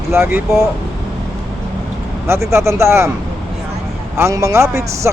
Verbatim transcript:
Lagi po natin tatandaan, ang mga pizza